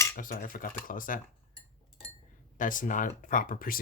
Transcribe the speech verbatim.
I'm sorry, I forgot to close that. That's not proper procedure.